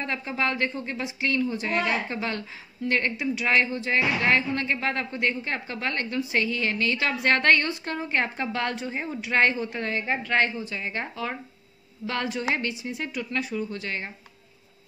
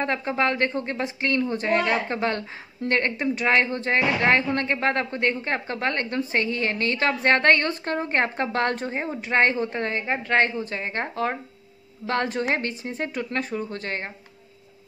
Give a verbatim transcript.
आपका बाल देखोगे बस क्लीन हो जाएगा, आपका बाल एकदम ड्राई हो जाएगा। ड्राई होने के बाद आपको देखोगे आपका बाल एकदम सही है। नहीं तो आप ज़्यादा यूज़ करोगे आपका बाल जो है वो ड्राई होता रहेगा, ड्राई हो जाएगा और बाल जो है बीच में से टूटना शुरू हो जाएगा।